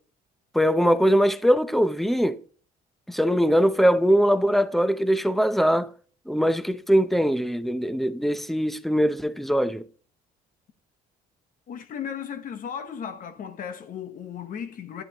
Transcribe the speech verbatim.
Foi alguma coisa, mas pelo que eu vi, se eu não me engano, foi algum laboratório que deixou vazar. Mas o que que tu entende de- de- desses primeiros episódios? Os primeiros episódios acontece o, o Rick Gra-